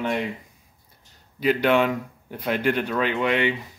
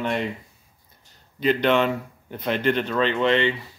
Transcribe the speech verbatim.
I get done, if I did it the right way,